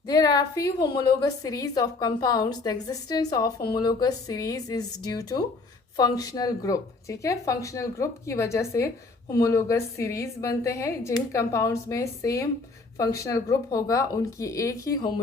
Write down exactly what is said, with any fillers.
There are few homologous series of compounds. The existence of homologous series is due to functional group. ठीक है, functional group की वजह से homologous series बनते हैं. जिन compounds में same functional group होगा उनकी एक ही